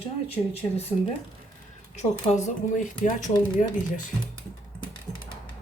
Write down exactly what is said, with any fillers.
için içerisinde çok fazla una ihtiyaç olmayabilir.